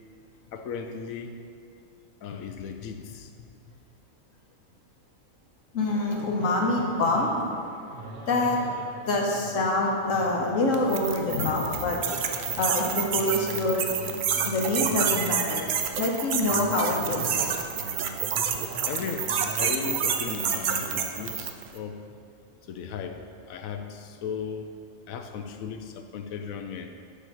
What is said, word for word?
apparently um, is legit. Mm, umami bomb? That does sound uh, a little over the top, but uh, if the food is good, the meat doesn't matter. Let me know how it tastes. I will. I really hoping um, it lives up to the hype. I had so I have some truly disappointed ramen.